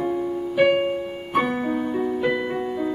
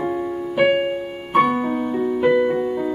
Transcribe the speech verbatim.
(no speech)